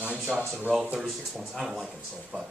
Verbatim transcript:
Nine shots in a row, thirty-six points. I don't like him, so, but